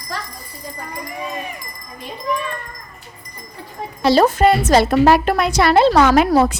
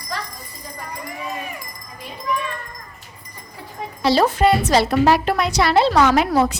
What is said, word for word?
Hello friends, welcome back to my channel mom and Mokshi.